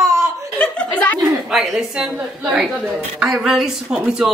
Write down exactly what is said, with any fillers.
Right, listen. Right. I really support my daughter.